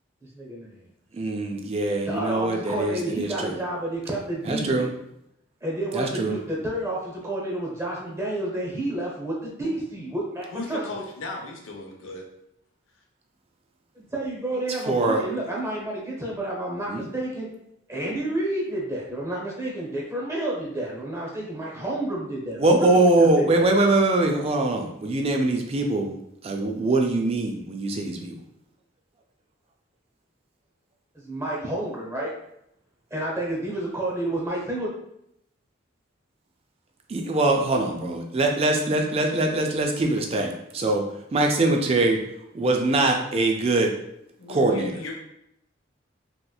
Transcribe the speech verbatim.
This nigga name. Mm, yeah, the you know what? That is, that is true. Job, but they kept the That's true. And then That's true. The, the third offensive coordinator was Josh McDaniels. Then he left with the D C. With Matt Who's the coach now? He's doing good. I tell you, bro, they have For, a look. I'm not even about to get to it, but if I'm not mm-hmm. mistaken, Andy Reid did that. If I'm not mistaken, Dick Vermeil did that. If I'm not mistaken, Mike Holmgren did that. Whoa, whoa, whoa, whoa, wait, wait, wait, wait, wait, wait, hold on, hold on. When you naming these people, like, what do you mean when you say these people? It's Mike Holmgren, right? And I think the defensive coordinator was Mike Singleton. Well, hold on, bro. Let let's let let let let's let's keep it a stack. So Mike Singletary was not a good coordinator.